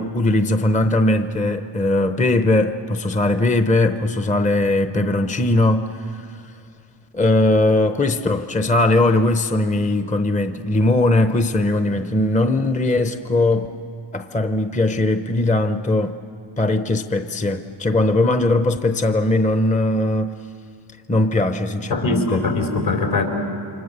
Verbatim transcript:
Utilizzo fondamentalmente eh, pepe, posso usare pepe, posso usare peperoncino, eh, questo, cioè sale, olio, questi sono i miei condimenti, limone, questi sono i miei condimenti. Non riesco a farmi piacere più di tanto parecchie spezie, cioè quando poi mangio troppo speziato a me non, non piace Capisco, sinceramente. capisco perché poi